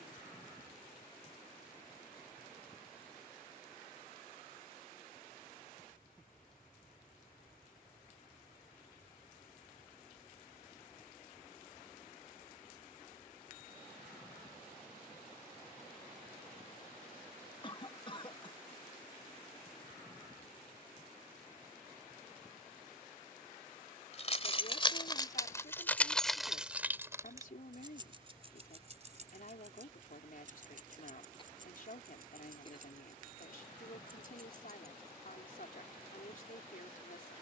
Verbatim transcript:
You will marry me, he said, and I will go before the magistrate tomorrow, and show him that I am older than you. But he would continue silent on the subject on which they feared to listen.